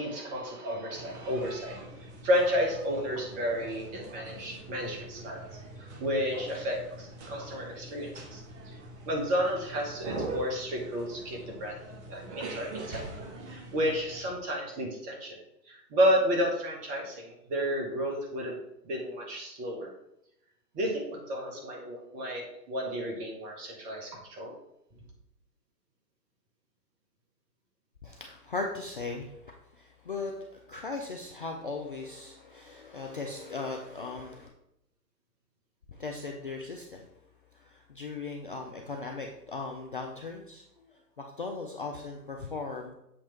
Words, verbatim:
needs constant oversight. oversight. Franchise owners vary in manage, management styles, which affects customer experiences. McDonald's has to enforce strict rules to keep the brand uh, inter- intact, which sometimes leads to tension. But without franchising, their growth would have been much slower. Do you think McDonald's might might one day regain more centralized control? Hard to say, but crises have always uh, test, uh, um, tested their system. During um, economic um, downturns, McDonald's often perform